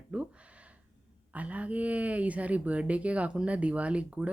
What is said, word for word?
అలాగే ఈసారి బర్త్డేకే కాకుండా దివాళీకి కూడా